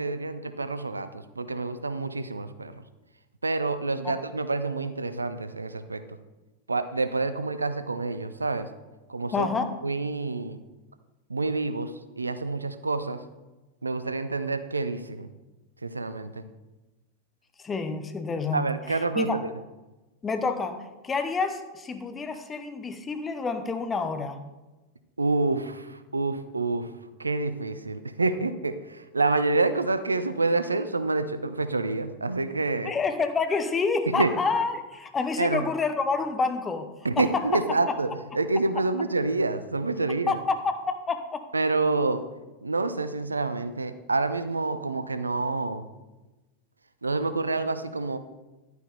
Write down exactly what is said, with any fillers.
entre perros o gatos, porque me gustan muchísimo los perros. Pero los gatos me parecen muy interesantes en ese aspecto, pa- de poder comunicarse con ellos, ¿sabes? Como son Ajá. muy, muy vivos y hacen muchas cosas, me gustaría entender qué dicen, sinceramente. Sí, es A interesante. ver, ¿qué otro Mira, pregunta? me toca. ¿Qué harías si pudieras ser invisible durante una hora? Uf, uf, uf, qué difícil. La mayoría de cosas que se pueden hacer son mal hecho- fechorías, así que... ¿Es verdad que sí? A mí se me ocurre robar un banco. Exacto, es que siempre son fechorías, son fechorías. Pero, no sé, sinceramente, ahora mismo como que no, no se me ocurre algo así como